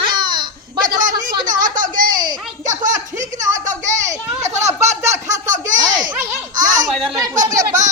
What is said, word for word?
तोरा नीक न होतोगे क्या तोरा ठीक न होतोगे क्या तोरा बाजार खातोगे आई बाजार में